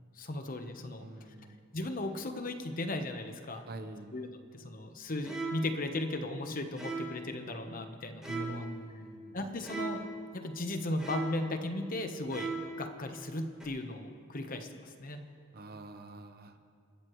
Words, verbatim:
その通りで、その、自分の憶測の域出ないじゃないですか。はい。そういうのって、その、数字見てくれてるけど面白いと思ってくれてるんだろうなみたいなとうーころは。ん。なんでその、やっぱ事実の盤面だけ見て、すごいがっかりするっていうのを繰り返してますね。ああ。